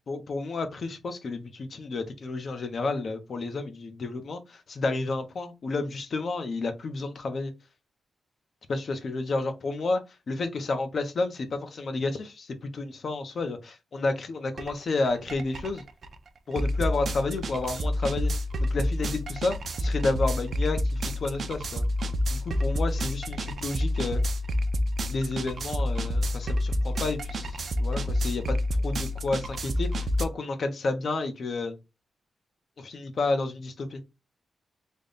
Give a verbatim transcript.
Pour, pour moi, après, je pense que le but ultime de la technologie en général, euh, pour les hommes et du développement, c'est d'arriver à un point où l'homme, justement, il a plus besoin de travailler. Je sais pas si tu vois ce que je veux dire. Genre, pour moi, le fait que ça remplace l'homme, c'est pas forcément négatif, c'est plutôt une fin en soi. Genre, on a créé, on a commencé à créer des choses pour ne plus avoir à travailler ou pour avoir moins travaillé. Donc, la finalité de tout ça, ce serait d'avoir bah, une I A qui fait tout à notre place, quoi. Du coup, pour moi, c'est juste une suite logique euh, des événements. euh, Enfin, ça me surprend pas. Et puis, voilà, quoi. Il n'y a pas trop de quoi s'inquiéter tant qu'on encadre ça bien et que euh, on finit pas dans une dystopie.